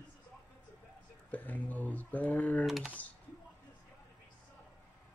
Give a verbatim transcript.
Bengals, Bears.